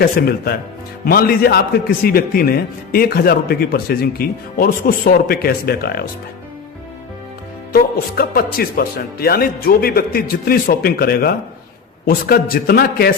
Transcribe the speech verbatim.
कैसे मिलता है। मान लीजिए आपके किसी व्यक्ति ने एक हजार रुपए की परचेजिंग की और उसको सौ रुपए कैशबैक आया उस पर, तो उसका पच्चीस परसेंट, यानी जो भी व्यक्ति जितनी शॉपिंग करेगा उसका जितना कैश